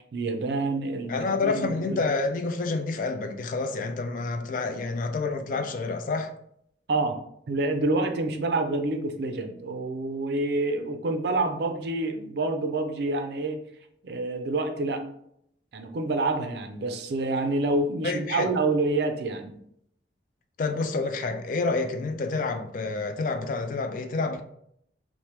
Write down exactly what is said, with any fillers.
اليابان انا اقدر افهم ان انت ال... ليج اوف ليجند دي في قلبك دي خلاص، يعني انت ما بتلعب، يعني يعتبر ما بتلعبش غيرها صح؟ اه لا، دلوقتي مش بلعب غير ليج اوف ليجند و... وكنت بلعب بابجي برضه. بابجي يعني ايه، آه، دلوقتي لا، يعني كنت بلعبها يعني، بس يعني لو مش طيب من اول حلو. اولوياتي يعني. طيب بص اقول لك حاجه، ايه رايك ان انت تلعب، آه، تلعب بتاع ده، تلعب ايه، تلعب